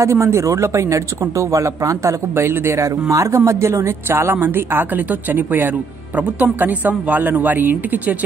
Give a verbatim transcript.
పది మంది రోడ్లపై నడుచుకుంటూ వాళ్ల ప్రాంతాలకు బయలుదేరారు. మార్గం మధ్యలోనే చాలా మంది ఆకలితో చనిపోయారు. ప్రభుత్వం కనీసం వాళ్లను వారి ఇంటికి చేర్చే